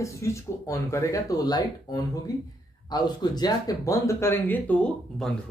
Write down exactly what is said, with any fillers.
Switch को on करेगा तो लाइट ऑन होगी और उसको जाके बंद करेंगे तो वो बंद होगी।